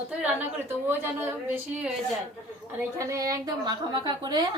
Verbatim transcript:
যতই রান্না করি তবুও যেন বেশি হয়ে যায়। আর এখানে একদম মাখা মাখা করে